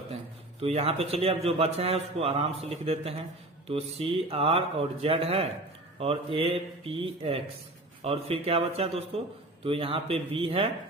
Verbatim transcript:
तो यहाँ पे चलिए अब जो बचा है उसको आराम से लिख देते हैं। तो सी आर और जेड है और ए पी एक्स और फिर क्या बचा दोस्तों, तो यहाँ पे बी है